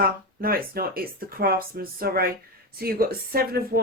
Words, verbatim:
No, it's not. It's the Craftsman, sorry. So you've got the Seven of Wands.